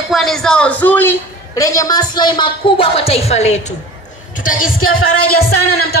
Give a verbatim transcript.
Kwa ni zao zuri lenye maslahi makubwa kwa taifa letu. Tutajisikia faraja sana na